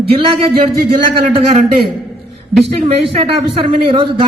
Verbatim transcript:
జిల్లాకే judge జిల్లా collector గారు అంటే డిస్ట్రిక్ట్ మేజిస్ట్రేట్ ఆఫీసర్ మీద ఈ రోజు